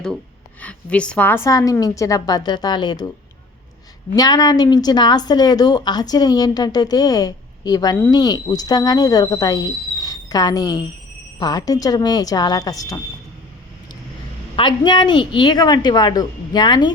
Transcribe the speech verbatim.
విశ్వాసాన్ని మించిన భద్రత లేదు, జ్ఞానాన్ని మించిన ఆస్తి లేదు. ఆశ్చర్యం ఏంటంటే ఇవన్నీ ఉచితంగానే దొరుకుతాయి, కానీ పాటించడమే చాలా కష్టం. అజ్ఞాని ఈగ వంటి వాడు, జ్ఞాని